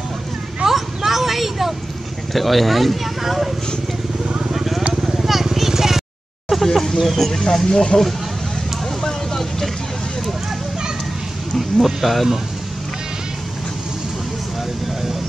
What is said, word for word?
Oh, mau ido. Trời ơi hả? Một cái nữa.